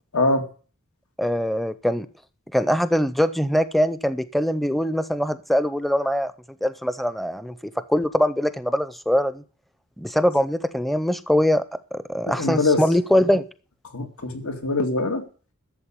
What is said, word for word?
اه. آه كان كان احد الجادج هناك يعني كان بيتكلم، بيقول مثلا واحد ساله بيقول له لو انا معايا خمسمائة ألف مثلا اعملهم في ايه، فكله طبعا بيقول لك المبالغ الصغيره دي بسبب عملتك ان هي مش قويه، آه، احسن استثمار مبالغ ليك هو البنك. خمسمائة ألف مبالغ صغيرة.